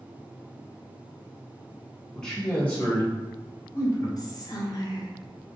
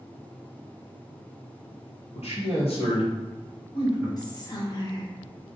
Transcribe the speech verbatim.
But she answered, "Weep no." Summer.